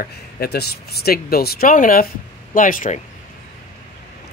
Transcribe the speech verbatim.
If the stick builds strong enough, live string.